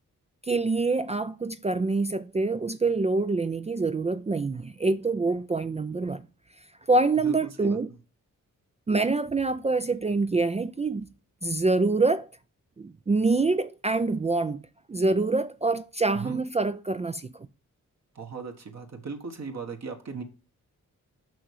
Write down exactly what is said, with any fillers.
के लिए आप कुछ कर नहीं सकते, उस पे लोड लेने की ज़रूरत नहीं है। एक तो वो point number one. Point number बिल्कुल सही टू, बात। मैंने अपने आप को ऐसे ट्रेन किया है कि ज़रूरत, नीड एंड वांट, ज़रूरत और हुँ, चाह हुँ। में फ़र्क करना सीखो। बहुत अच्छी बात है। बिल्कुल सही बात है कि आपके नि